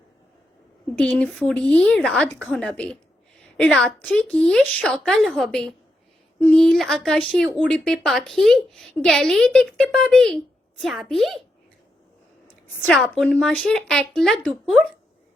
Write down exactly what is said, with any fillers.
দিন ফুরিয়ে রাত ঘনাবে, রাত্রি গিয়ে সকাল হবে। নীল আকাশে উড়বে পাখি, গেলেই দেখতে পাবি। যাবি? শ্রাবণ মাসের একলা দুপুর,